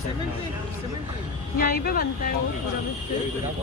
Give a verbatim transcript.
यहीं पे बनता है वो पूरा मिक्सचर।